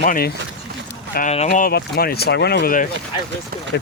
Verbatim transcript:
money, and I'm all about the money, so I went over there. They